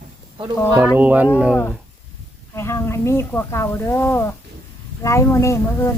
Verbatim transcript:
พอลุงวันเออให้ห่างให้มีกว่าเก่าเด้อไล่มื้อนี้มื้ออื่น